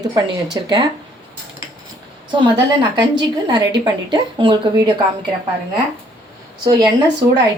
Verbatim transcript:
இது பண்ணி வச்சுருக்கேன். ஸோ முதல்ல நான் கஞ்சிக்கு நான் ரெடி பண்ணிவிட்டு உங்களுக்கு வீடியோ காமிக்கிறேன் பாருங்கள். ஸோ எண்ணெய் சூடாகி